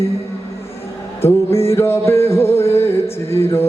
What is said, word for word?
তুমি রবে হয়ে চির